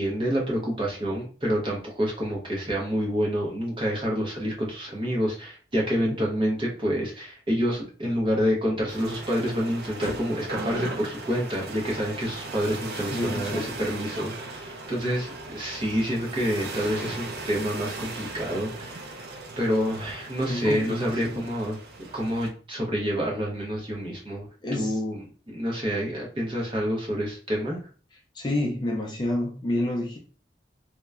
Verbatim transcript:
entiende la preocupación, pero tampoco es como que sea muy bueno nunca dejarlos salir con sus amigos, ya que eventualmente, pues, ellos en lugar de contárselo a sus padres van a intentar como escaparse por su cuenta, ya que saben que sus padres nunca les van a dar ese permiso. Entonces, sí, siento que tal vez es un tema más complicado, pero no Muy sé, no sabría complicado. cómo, cómo sobrellevarlo, al menos yo mismo. Es, ¿Tú, no sé, piensas algo sobre este tema? sí, demasiado. Bien lo dije.